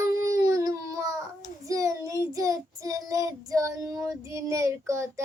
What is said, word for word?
মা যে নিজের ছেলের জন্মদিনের কথা